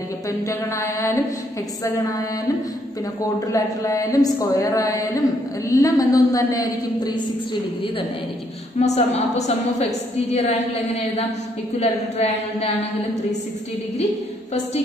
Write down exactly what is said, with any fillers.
Pentagon ആയാലും hexagon ആയാലും പിന്നെ ക്വാഡ്രിലാറ്ററൽ ആയാലും സ്ക്വയർ ആയാലും എല്ലാം എന്നൊന്നും തന്നെ ആയിരിക്കും, ത്രീ സിക്സ്റ്റി ഡിഗ്രി തന്നെ ആയിരിക്കും. അപ്പോൾ സം ഓഫ് എക്സ്റ്റീരിയർ ആംഗിൾ എങ്ങനെ എഴുതാം? ഇക്വിലാറ്ററൽ ട്രയാംഗിളിന്റെ ആണെങ്കിലും ത്രീ സിക്സ്റ്റി ഡിഗ്രി. ഫസ്റ്റ്